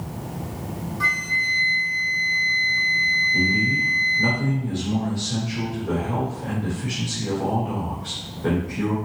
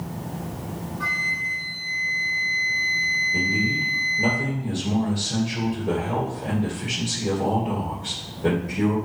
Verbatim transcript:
Indeed, nothing is more essential to the health and efficiency of all dogs than pure